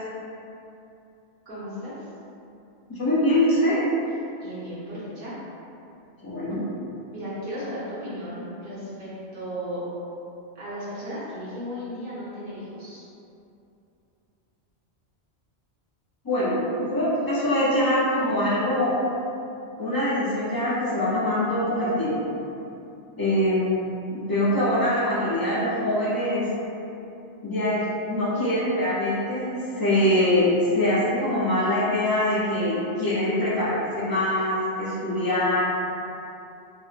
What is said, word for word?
¿Cómo estás? Yo muy bien, ¿y usted? Bien, bien, por dicha. Qué bueno. Mira, quiero saber tu opinión respecto a las personas que eligen hoy en día no tener hijos. Bueno, yo creo que eso es ya como algo, una decisión ya que se va tomando con el tiempo. Em, Veo que ahora la mayoría de los jóvenes ya no quieren realmente, se, se hacen como más la idea de que quieren prepararse más, estudiar,